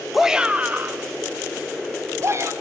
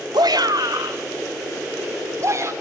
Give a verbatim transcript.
Hoo-yah! Hoo-yah!